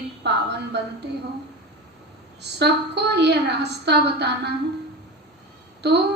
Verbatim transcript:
पावन बनते हो, सबको ये रास्ता बताना है। तो